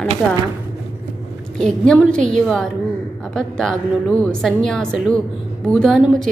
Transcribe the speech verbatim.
అనగా యజ్ఞములు చెయ్యవారు, అబద్ధాగ్నులు, సన్యాసులు, భూదానము